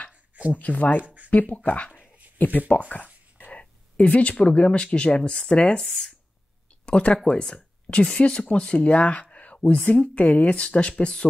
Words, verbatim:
com o que vai pipocar. E pipoca. Evite programas que geram estresse. Outra coisa, difícil conciliar os interesses das pessoas.